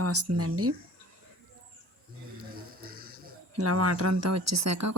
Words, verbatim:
వస్తుందండి. ఇలా వాటర్ అంతా వచ్చేసాక